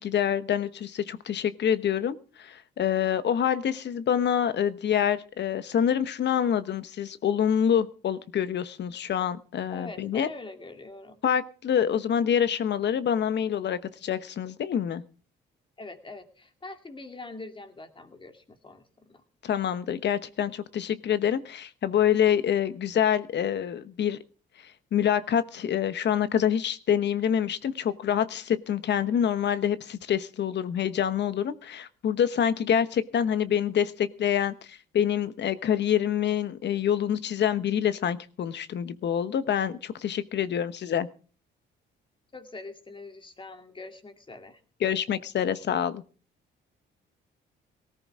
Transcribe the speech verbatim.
Bilgilerden ötürü size çok teşekkür ediyorum. Eee, o halde siz bana e, diğer e, sanırım şunu anladım. Siz olumlu ol- görüyorsunuz şu an e, Evet, ben beni. öyle görüyorum. Farklı o zaman diğer aşamaları bana mail olarak atacaksınız değil mi? Evet, evet. Ben sizi bilgilendireceğim zaten bu görüşme sonrasında. Tamamdır. Gerçekten çok teşekkür ederim. Ya böyle e, güzel e, bir mülakat e, şu ana kadar hiç deneyimlememiştim. Çok rahat hissettim kendimi. Normalde hep stresli olurum, heyecanlı olurum. Burada sanki gerçekten hani beni destekleyen, benim e, kariyerimin e, yolunu çizen biriyle sanki konuştum gibi oldu. Ben çok teşekkür ediyorum size. Çok zarifsiniz Rüştü Hanım. Görüşmek üzere. Görüşmek üzere, sağ olun.